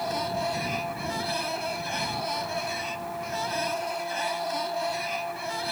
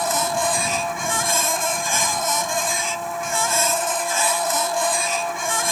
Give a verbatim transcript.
(no speech)